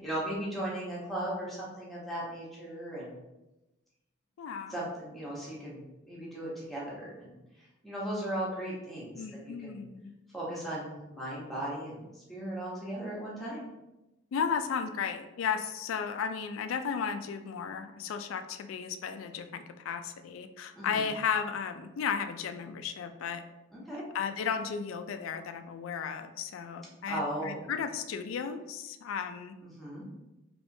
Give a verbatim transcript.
You know, maybe joining a club or something of that nature and Yeah. something, you know, so you can maybe do it together. And, you know, those are all great things that you can Mhm. focus on mind, body, and spirit all together at one time. Yeah, that sounds great. Yes. So, I mean, I definitely want to do more social activities, but in a different capacity. I Hmm. have, um, you know, I have a gym membership, but Okay. uh, they don't do yoga there that I'm aware of. So, I've I've Oh. heard of studios. Um, Hmm.